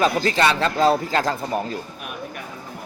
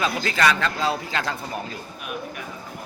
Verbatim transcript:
แบบคนพิการครับเราพิการทางสมองอยู่